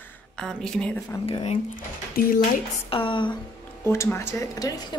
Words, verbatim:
Um, you can hear the fan going. The lights are automatic. I don't know if you